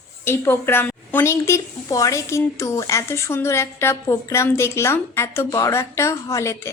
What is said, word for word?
এই প্রোগ্রাম অনেক দিন পরে কিন্তু এত সুন্দর একটা প্রোগ্রাম দেখলাম এত বড় একটা হলেতে।